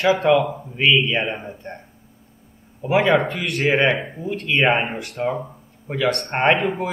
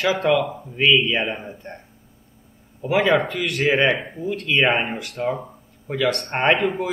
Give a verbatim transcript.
Csata végjelenete. A magyar tűzérek úgy irányoztak, hogy az ágyúgolyó